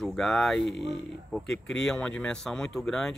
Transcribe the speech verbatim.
julgar, e, porque cria uma dimensão muito grande